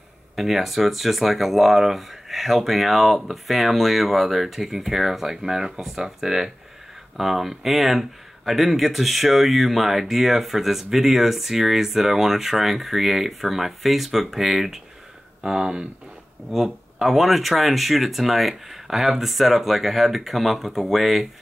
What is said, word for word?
And yeah, so it's just like a lot of helping out the family while they're taking care of like medical stuff today. Um, and I didn't get to show you my idea for this video series that I want to try and create for my Facebook page. Um, well, I want to try and shoot it tonight. I have this set up, like I had to come up with a way